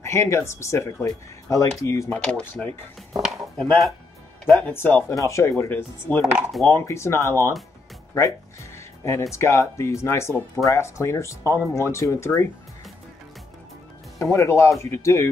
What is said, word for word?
handguns specifically, I like to use my bore snake. And that, that in itself, and I'll show you what it is. It's literally just a long piece of nylon, right? And it's got these nice little brass cleaners on them, one, two, and three. And what it allows you to do